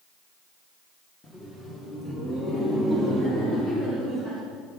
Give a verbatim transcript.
(no speech)